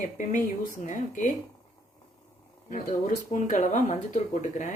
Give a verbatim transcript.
எப்பயுமே யூஸ்ங்க. ஓகே, ஒரு ஸ்பூனுக்கு அளவாக மஞ்சத்தூள் போட்டுக்கிறேன்.